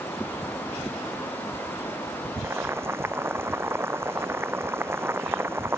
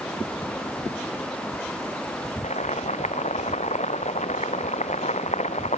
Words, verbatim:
(no speech)